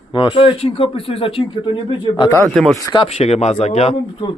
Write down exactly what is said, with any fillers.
Masz. To jest cinkowy, coś za cinkę, to nie będzie. A tam ty możesz w skapsie mazak, ja?